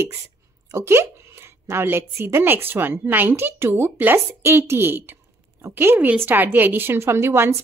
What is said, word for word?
six. Okay. Now let's see the next one. ninety-two plus eighty-eight. Okay. We'll start the addition from the ones